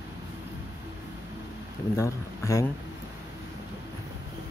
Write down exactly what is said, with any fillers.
Bentar, hang.